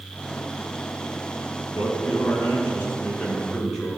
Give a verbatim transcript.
But if our actions can encourage or